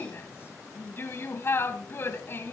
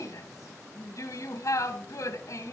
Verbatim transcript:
Do you have good aim?